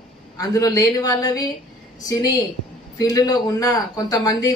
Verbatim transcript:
అందులో లేని వాళ్ళవి సినీ ఫీల్డ్ లో ఉన్న కొంతమంది